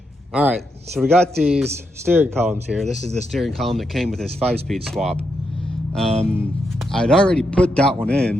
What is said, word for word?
All right, so we got these steering columns here. This is the steering column that came with this five-speed swap. Um, I'd already put that one in.